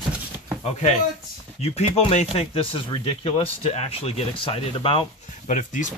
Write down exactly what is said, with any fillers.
Okay, what? You people may think this is ridiculous to actually get excited about, but if these